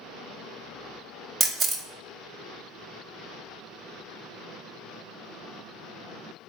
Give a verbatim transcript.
(no speech)